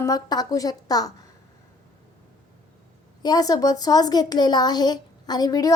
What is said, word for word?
मग टाकू शकता. यासोबत सॉस घेतलेला आहे आणि व्हिडिओ